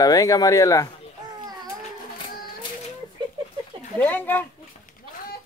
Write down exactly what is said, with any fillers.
Venga, Mariela. Venga.